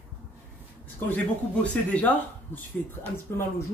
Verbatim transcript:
Parce que quand j'ai beaucoup bossé déjà, je me suis fait un petit peu mal au genou.